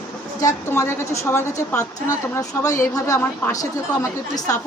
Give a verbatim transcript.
যাক, তোমাদের কাছে সবার কাছে প্রার্থনা তোমরা সবাই এইভাবে আমার পাশে থেকো, আমাকে একটু সাপোর্ট